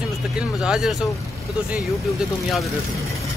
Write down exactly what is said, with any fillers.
मुस्तकिल मजाज रसो तो तुसीं यूट्यूब ते कामयाब रसो।